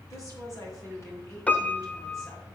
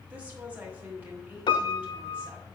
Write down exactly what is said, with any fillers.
This was, I think, in eighteen twenty-seven.